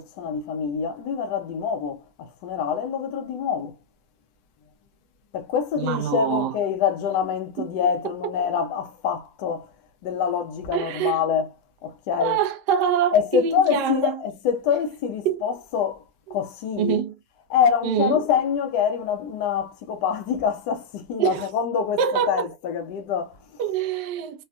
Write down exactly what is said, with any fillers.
persona di famiglia, lui verrà di nuovo al funerale e lo vedrò di nuovo. Per questo ti Ma dicevo no. che il ragionamento dietro non era affatto della logica normale, ok? E se, tu avessi, e se tu avessi risposto così, mm-hmm. era un chiaro mm. segno che eri una, una psicopatica assassina, secondo questo test, capito?